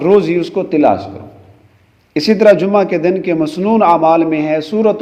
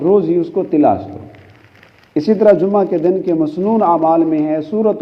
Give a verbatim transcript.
रोज़ ही उसको तलाश करो। इसी तरह जुम्मा के दिन के मसनून आमाल में है सूरत